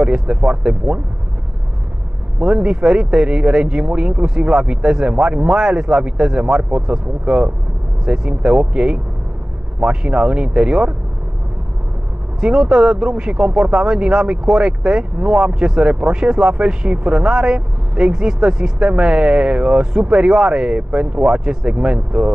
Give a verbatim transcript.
este foarte bun în diferite regimuri, inclusiv la viteze mari, mai ales la viteze mari pot să spun că se simte ok mașina în interior. Ținută de drum și comportament dinamic corecte, nu am ce să reproșez, la fel și frânare. Există sisteme superioare pentru acest segment